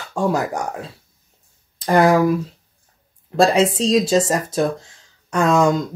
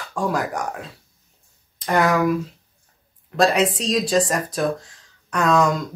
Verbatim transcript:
Oh my God. Um, but I see you just have to um,